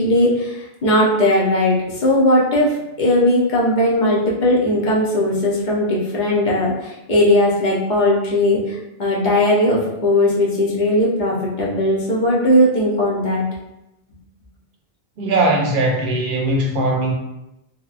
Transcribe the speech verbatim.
really not there, right? So what if uh, we combine multiple income sources from different uh, areas like poultry, uh, dairy, of course, which is really profitable. So what do you think on that? Yeah, exactly. A mixed farming